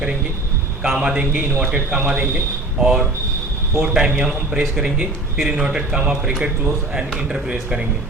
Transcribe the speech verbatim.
करेंगे, कामा देंगे, inverted comma देंगे और फोर टाइम यम हम प्रेस करेंगे, फिर inverted comma bracket close and enter press करेंगे।